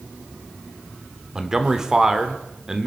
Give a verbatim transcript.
Montgomery fired, and